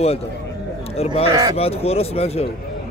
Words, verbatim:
والده أربعة سبعة كورة سبعة جاو.